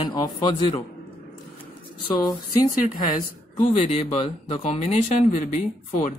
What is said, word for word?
and opt for zero. So since it has two variables, the combination will be four.